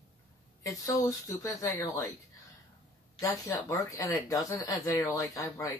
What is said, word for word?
It's so stupid that you're like, that can't work, and it doesn't, and then you're like, I'm right.